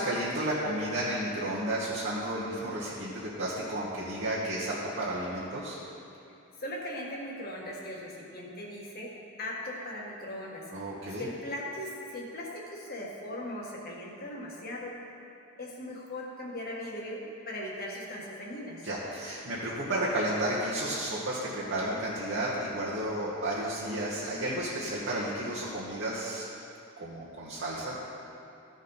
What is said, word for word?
Caliento la comida en el microondas usando el mismo recipiente de plástico, aunque diga que es apto para alimentos. Solo calienta el microondas si el recipiente dice apto para microondas. Ok. Si el, platis- si el plástico se deforma o se calienta demasiado, es mejor cambiar a vidrio para evitar sustancias dañinas. Ya. Me preocupa recalentar guisos o sopas que preparo en cantidad y guardo varios días. ¿Hay algo especial para líquidos o comidas como con salsa?